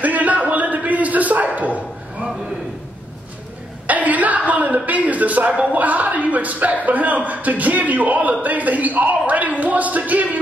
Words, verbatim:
then you're not willing to be his disciple. And you're not willing to be his disciple, well, how do you expect for him to give you all the things that he already wants to give you?